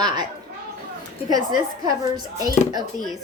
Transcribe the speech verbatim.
lot because this covers eight of these.